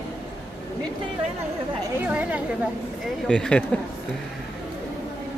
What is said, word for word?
Nyt ei ole enää hyvä, ei ole enää hyvä. Ei ole enää hyvä.